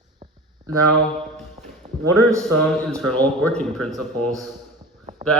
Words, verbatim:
Now, what are some internal working principles? The